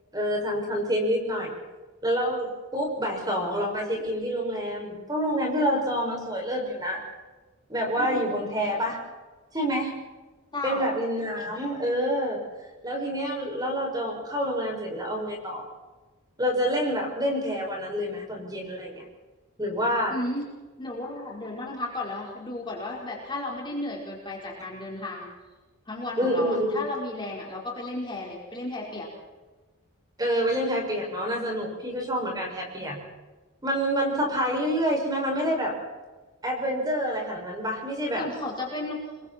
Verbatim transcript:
เออทำทำเทนนิดหน่อยแล้วเราปุ๊บบ่ายสองเราไปเช็คอินที่โรงแรมเพราะโรงแรมที่เราจองมาสวยเลิศอยู่นะแบบว่าอยู่บนแพปะใช่ไหมเป็นแบบริมน้ำเออแล้วทีเนี้ยแล้วเราจองเข้าโรงแรมเสร็จแล้วเอาไงต่อเราจะเล่นแบบเล่นแพวันนั้นเลยไหมตอนเย็นอะไรเงี้ยหรือว่าหนูว่าเดี๋ยวนั่งพักก่อนแล้วดูก่อนว่าแบบถ้าเราไม่ได้เหนื่อยเกินไปจากการเดินทางทั้งวันของเราถ้าเรามีแรงอ่ะเราก็ไปเล่นแพเลยไปเล่นแพเปียกเออไปเล่นแพเปียกเนาะน่าสนุกพี่ก็ชอบเหมือนกันแพเปียกมันมันสะพายเรื่อยๆใช่ไหมมันไม่ได้แบบแอดเวนเจอร์อะไรขนาดนั้นปะไม่ใช่แบบเขาจะเป็น